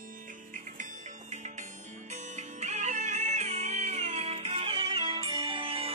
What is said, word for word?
(no speech)